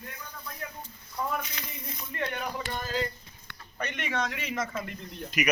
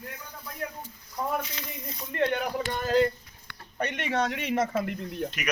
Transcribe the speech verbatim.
ਦੇਵਾ ਤਾਂ ਬਾਈ ਇਹ ਖਾਣ ਪੀਣ ਦੀ ਇੰਨੀ ਖੁੱਲੀ ਆ ਯਾਰ ਅਸਲ ਗਾਂ ਇਹ ਪਹਿਲੀ ਗਾਂ ਜਿਹੜੀ ਇੰਨਾ ਖਾਂਦੀ ਪੀਂਦੀ ਆ। ਠੀਕ ਆ।